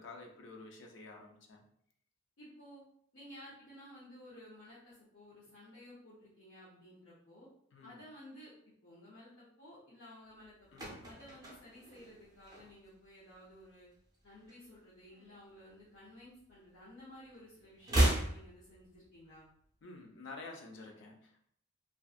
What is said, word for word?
அதுக்காக இப்படி ஒரு விஷயம் செய்ய ஆரம்பிச்சேன். இப்போ நீங்க யார்கிட்டனா வந்து ஒரு மனக்கசப்போ, ஒரு சண்டையோ போட்டுருக்கீங்க அப்படின்றப்போ, அத ம். வந்து இப்போ உங்க மேல தப்போ, இல்ல அவங்க மேல தப்போ, ம். அத வந்து சரி செய்றதுக்காக நீங்க போய் ஏதாவது ஒரு நன்றி சொல்றது, இல்ல அவங்கள வந்து கன்வின்ஸ் பண்றது, அந்த மாரி ஒரு சில விஷயங்கள் நீங்க வந்து செஞ்சிருக்கீங்களா? ம். நெறையா செஞ்சிருக்கேன்.